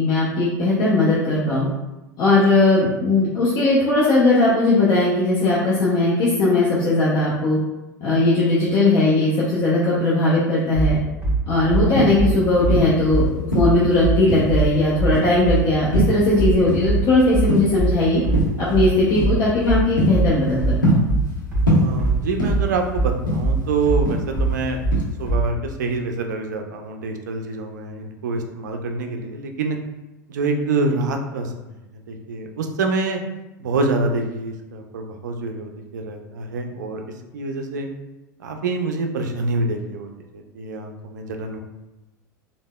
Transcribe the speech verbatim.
मैं आपकी एक बेहतर मदद कर पाऊँ। और उम, उसके लिए थोड़ा-सा अगर आप मुझे बताएँ कि जैसे आपका समय किस समय सबसे ज़्यादा आपको अ, ये जो डिजिटल है ये सबसे ज़्यादा कब प्रभावित करता है? और होता है ना कि सुबह उठे हैं तो फ़ोन में तुरंत ही लग गए या थोड़ा टाइम लग गया, इस तरह से चीज़ें होती हैं। तो थोड़ा-सा इसे मुझे समझाइए अपनी स्थिति को, ताकि मैं आपकी एक बेहतर मदद कर पाऊँ। अ, जी, मैं अगर आपको बताऊँ तो वैसे तो मैं सुबह के से ही वैसे लग जाता हूँ डिजिटल चीज़ों में इनको इस्तेमाल करने के लिए। लेकिन जो एक रात का समय है देखिए, उस समय बहुत ज़्यादा देखिए इसका प्रभाव जो है वो देखिए रहता है और इसकी वज़ह से काफ़ी मुझे परेशानी भी देखिए होती रहती है, आँखों में जलन